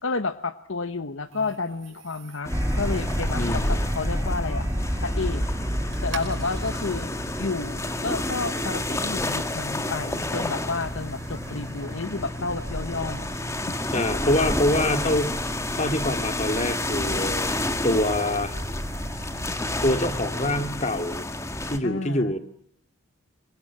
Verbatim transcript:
ก็เลยแบบปรับตัวอยู่ แล้วก็ดันมีความรัก ก็เลยเป็น อืม เขาเรียกว่าอะไรอะ พระเอก เสร็จแล้วแบบว่าก็คืออยู่ ก็ชอบทั้งคู่เลยทั้งไปจนแบบว่าจนแบบจบรีวิวนี่คือแบบเล่าแบบย่อ ๆ อ่า เพราะว่า เพราะว่าเท่า เท่าที่ฟังมาตอนแรกคือตัว ตัวเจ้าของร่างเก่าที่ออืยู่ ที่อยู่ ม